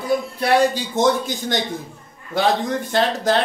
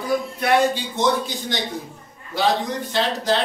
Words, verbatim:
मतलब क्या है कि खोज किसने की? Rajveer said that